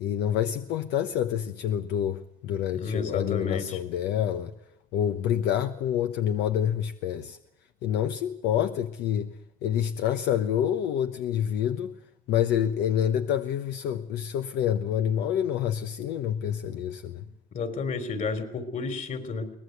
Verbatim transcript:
E não vai se importar se ela está sentindo dor durante a Exatamente. alimentação dela, ou brigar com outro animal da mesma espécie. E não se importa que ele estraçalhou o outro indivíduo, mas ele, ele ainda está vivo e, so- e sofrendo. O animal ele não raciocina e não pensa nisso, né? Exatamente, ele age por puro instinto, né?